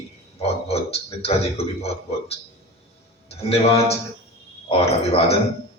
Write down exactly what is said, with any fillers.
बहुत बहुत मित्रा जी को भी बहुत बहुत धन्यवाद और अभिवादन।